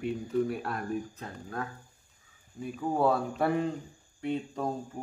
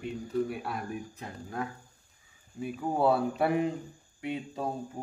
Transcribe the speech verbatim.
pintune ahli jannah niku wonten pitung